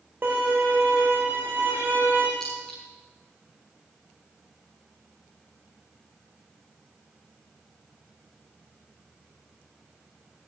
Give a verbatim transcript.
(no speech)